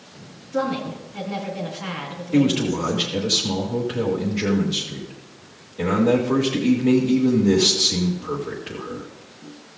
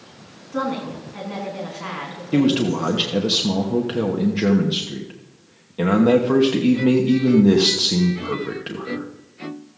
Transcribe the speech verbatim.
Drumming had never been a fad. He was to lodge at a small hotel in Jermyn Street, and on that first evening even this seemed perfect to her.